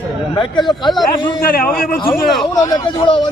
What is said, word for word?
ಮೆಕ್ಕೆಜೋಳ ಕಳ್ಳ